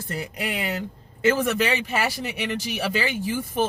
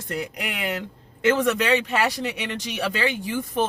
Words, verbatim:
And it was a very passionate energy, a very youthful